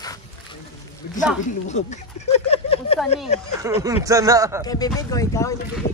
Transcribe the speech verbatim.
Unsa ni? Unsa na? Kay bebe ko ikaw ni bebe